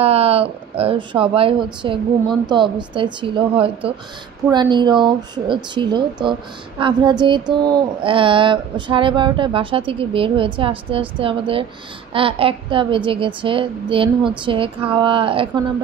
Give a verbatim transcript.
সবাই হচ্ছে ঘুমন্ত অবস্থায় ছিল, হয়তো পুরা নীরব ছিল। তো আমরা যেহেতু সাড়ে বারোটায় বাসা থেকে বের হয়েছে, আস্তে আস্তে আমাদের একটা বেজে গেছে। দেন হচ্ছে খাওয়া, এখন আমরা